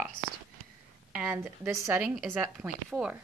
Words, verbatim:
frost. And this setting is at zero point four.